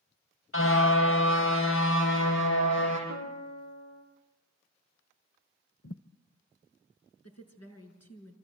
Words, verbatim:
If it's very too